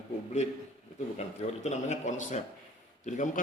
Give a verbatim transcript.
publik, itu bukan teori, itu namanya konsep. Jadi kamu kan